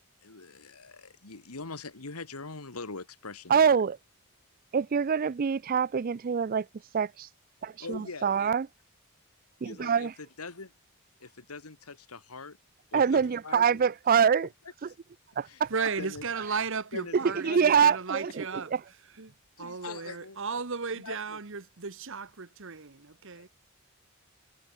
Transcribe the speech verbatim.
You, you almost had, you had your own little expression there. Oh, if you're gonna be tapping into it like the sex sexual oh, yeah, song, yeah. you gotta. If it doesn't, if it doesn't touch the heart, and then your private part. Right, it's gotta light up your part. Yeah, it's gotta light you up. Yeah. All the way, all the way down your the chakra train. Okay.